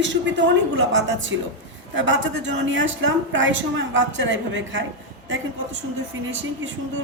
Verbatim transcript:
বিশ্বপিতে অনেকগুলো পাতা ছিল, তার বাচ্চাদের জন্য নিয়ে আসলাম। প্রায় সময় বাচ্চারা এভাবে খায়। দেখেন কত সুন্দর ফিনিশিং, কি সুন্দর